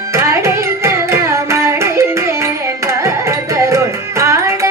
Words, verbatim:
(no speech)